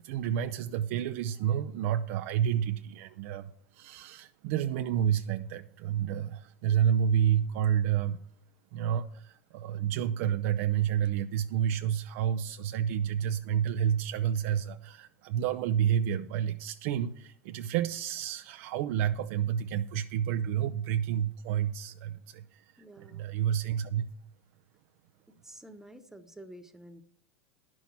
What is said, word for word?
film reminds us the failure is no not uh, identity, and uh, there's many movies like that. And uh, there's another movie called uh, you know uh, Joker that I mentioned earlier. This movie shows how society judges mental health struggles as uh, abnormal behavior. While extreme, it reflects how lack of empathy can push people to, you know breaking points, I would say. And Yeah, uh, you were saying something. it's a nice observation, and